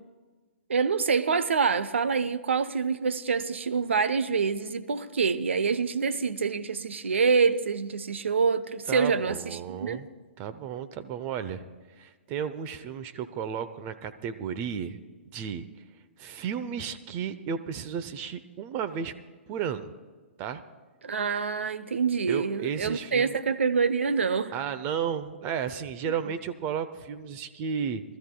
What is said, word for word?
Eu não sei, qual, sei lá, fala aí qual filme que você já assistiu várias vezes e por quê. E aí a gente decide se a gente assiste ele, se a gente assiste outro, se eu Tá já não assisti, né? bom, tá bom, tá bom. Olha, tem alguns filmes que eu coloco na categoria de filmes que eu preciso assistir uma vez por ano, tá? Ah, entendi. Eu, Eu esses não tenho filmes. essa categoria, não. Ah, não. É, assim, geralmente eu coloco filmes que